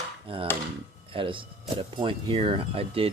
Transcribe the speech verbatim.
um, at a, at a point here I did